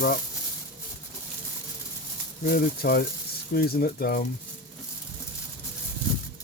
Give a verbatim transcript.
up really tight, squeezing it down.